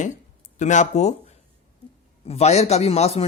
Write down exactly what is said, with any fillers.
तो मैं आपको वायर का भी मास